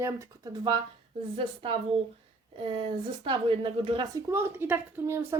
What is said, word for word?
Miałem tylko te dwa z zestawu, z zestawu jednego Jurassic World i tak to miałem sam